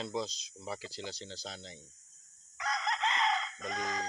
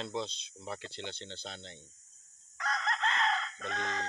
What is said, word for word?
Boss, kung bakit sila sinasanay. Bali